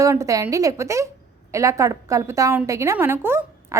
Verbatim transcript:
అంటుతాయండి, లేకపోతే ఇలా కలుపు కలుపుతూ ఉంటే గిన మనకు